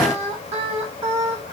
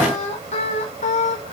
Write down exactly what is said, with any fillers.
(no speech)